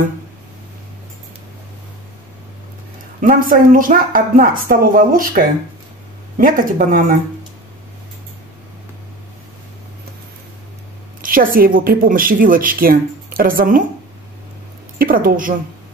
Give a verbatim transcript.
Нам с вами нужна одна столовая ложка мякоти банана. Сейчас я его при помощи вилочки разомну и продолжу.